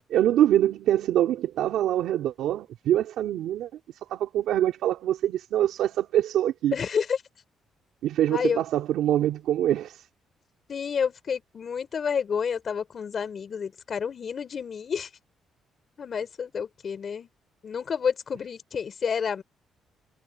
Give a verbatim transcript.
Eu não duvido que tenha sido alguém que estava lá ao redor, viu essa menina e só estava com vergonha de falar com você e disse, não, eu sou essa pessoa aqui. E fez você Aí eu, passar por um momento como esse. sim, eu fiquei com muita vergonha, eu tava com os amigos, eles ficaram rindo de mim. Ah, mas fazer o quê, né? Nunca vou descobrir quem, se era